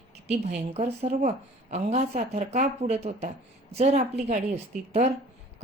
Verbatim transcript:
किती भयंकर सर्व. अंगाचा थरकाप उडत होता. जर आपली गाडी असती तर